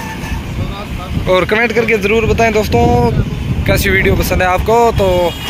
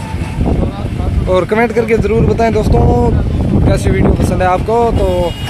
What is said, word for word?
और कमेंट करके ज़रूर बताएं दोस्तों कैसी वीडियो पसंद है आपको। तो